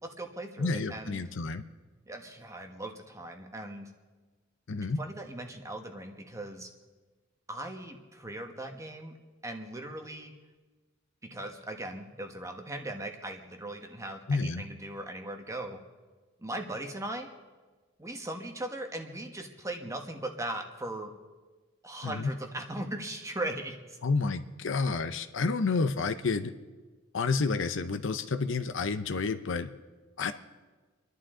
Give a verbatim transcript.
let's go play through Yeah, it, you have plenty and of time. yeah, yeah, I had loads of time, and it's Mhm. funny that you mentioned Elden Ring because I pre-ordered that game and literally because, again, it was around the pandemic, I literally didn't have Yeah. anything to do or anywhere to go. My buddies and I, we summoned each other, and we just played nothing but that for Mhm. hundreds of hours straight. Oh my gosh. I don't know if I could honestly, like I said, with those type of games, I enjoy it, but I